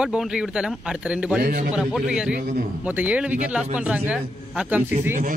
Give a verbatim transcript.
பால் boundary கொடுத்தாலும் அடுத்த ரெண்டு பால் சூப்பரா போட்டுருக்காரு. மொத்தம் ஏழு விக்கெட் லாஸ் பண்றாங்க அக்கம் சிசி.